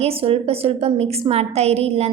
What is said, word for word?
ಸ್ವಲ್ಪ ಸ್ವಲ್ಪ ಮಿಕ್ಸ್ ಮಾಡ್ತಾ ಇರಿ, ಇಲ್ಲ